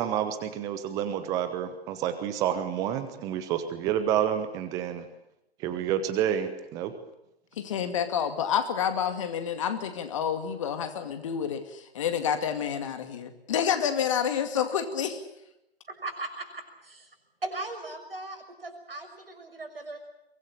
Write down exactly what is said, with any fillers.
I was thinking it was the limo driver. I was like, we saw him once and we were supposed to forget about him, and then here we go today. Nope. He came back off, but I forgot about him, and then I'm thinking, oh, he will have something to do with it, and then they got that man out of here. They got that man out of here so quickly. And I love that because I figured we'd get another